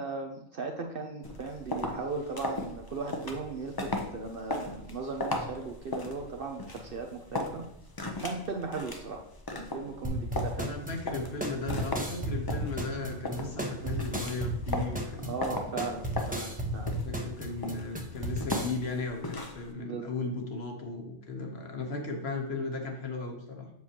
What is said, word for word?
ساعتها كان فاهم بيحاول طبعا كل واحد فيهم يلفت نظر الناس شارب وكده. هو طبعا شخصيات مختلفة. كان فيلم حلو الصراحة، كان فيلم كوميدي كده. انا فاكر الفيلم ده انا فاكر الفيلم ده كان لسه فاكر صغير فيه. اه فعلا كان كان لسه جديد يعني، او من اول بطولاته وكده. انا فاكر فعلا الفيلم ده كان حلو قوي بصراحة.